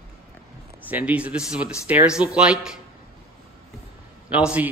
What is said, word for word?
And these, this is what the stairs look like. And also, you